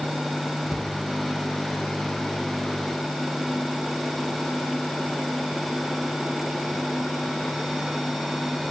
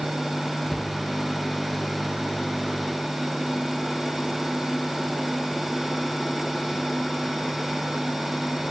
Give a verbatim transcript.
(no speech)